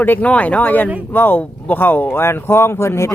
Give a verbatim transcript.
เด็กน้อยเนาะยันเว้าบ่เข้าอันคล้องเพิ่นเฮ็ด